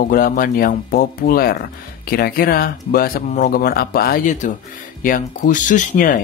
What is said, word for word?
pemrograman yang populer. Kira-kira bahasa pemrograman apa aja tuh yang khususnya